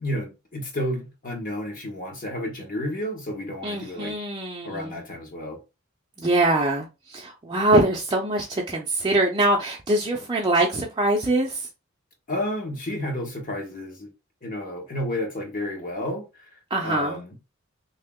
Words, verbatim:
you know, it's still unknown if she wants to have a gender reveal, so we don't wanna do it, like, around Mhm. that time as well. Yeah. Wow, there's so much to consider. Now, does your friend like surprises? Um, she handles surprises in a in a way that's, like, very well. Uh-huh. Um